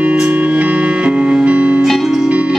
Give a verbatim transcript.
(no speech)